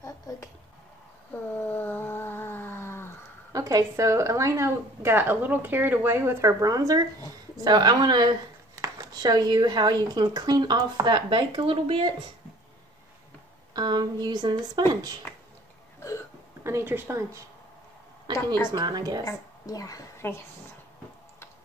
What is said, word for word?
Okay. Uh... Okay, so Elena got a little carried away with her bronzer. So yeah. I want to show you how you can clean off that bake a little bit um, using the sponge. I need your sponge. I can use mine, I guess. Uh, yeah, I guess.